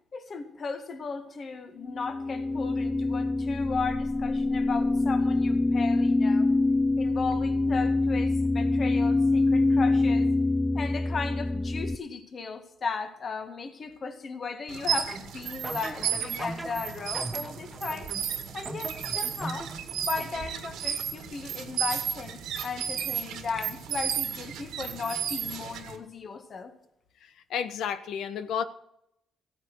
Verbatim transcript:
It's impossible to not get pulled into a two hour discussion about someone you barely know, involving plot twists, betrayals, secret crushes, and the kind of juicy details that uh, make you question whether you have been like living at the row all this time. And yet, somehow, by the end of it, you feel enlightened, entertained, and slightly guilty for not being more nosy yourself. Exactly, and the goth